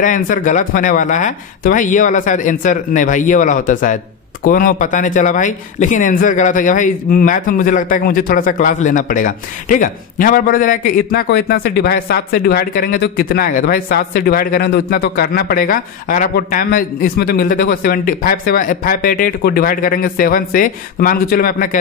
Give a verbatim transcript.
मेरा आंसर गलत होने वाला है। तो भाई ये वाला शायद आंसर नहीं भाई, ये वाला होता शायद, कौन हो पता नहीं चला भाई, लेकिन आंसर गलत हो गया भाई। मैथ मुझे लगता है कि मुझे थोड़ा सा क्लास लेना पड़ेगा। ठीक है, यहाँ पर बोला जा रहा है कि इतना को इतना से डिवाइड, सात से डिवाइड करेंगे तो कितना आएगा। तो भाई सात से डिवाइड करेंगे तो इतना तो करना पड़ेगा। अगर आपको टाइम में इसमें तो मिलता है, देखो seventy five seven five eight eight को डिवाइड करेंगे सेवन से, तो मान के चलो मैं अपना